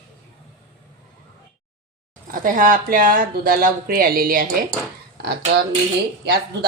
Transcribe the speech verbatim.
आता ह्या आपल्या दुधाला उकळी आलेली आहे. आता मी हे याच दुधा